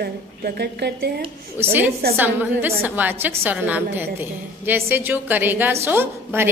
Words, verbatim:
प्रकट करते हैं, उसे संबंध वाचक सर्वनाम कहते हैं। जैसे जो करेगा सो भरेगा।